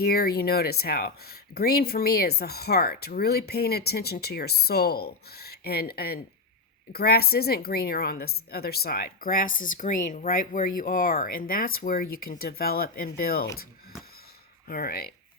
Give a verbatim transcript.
Here you notice how green for me is the heart, really paying attention to your soul. And and grass isn't greener on this other side. Grass is green right where you are, and that's where you can develop and build. All right.